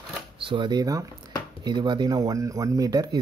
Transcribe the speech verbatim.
so அதே தான் இது பார்த்திங்கன்னா ஒன் ஒன் மீட்டர்